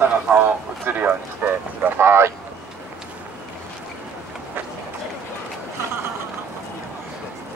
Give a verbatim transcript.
顔映るようにしてください。